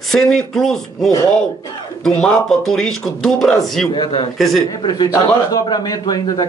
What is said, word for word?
sendo incluso no rol do mapa turístico do Brasil. Verdade. Quer dizer, é, prefeito, agora desdobramento ainda da